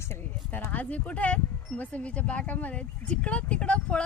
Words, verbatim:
तर आज मी कुठे आहे? मोसंबीच्या बागामध्ये, जिकडं तिकडं फळ